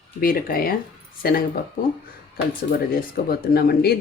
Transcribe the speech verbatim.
బీరకాయ శనగపప్పు కలుసుగూర చేసుకోబోతున్నామండి.